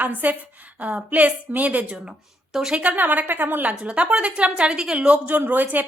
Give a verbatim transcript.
Unsafe place মেয়েদের জন্য। তো সেই কারণে আমার একটা কেমন লাগছিলো। তারপরে দেখছিলাম চারিদিকে লোকজন রয়েছে,